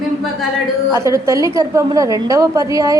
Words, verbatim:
అతడు తల్లి గర్భమున రెండవ పర్యాయం